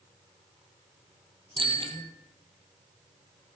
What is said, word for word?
(no speech)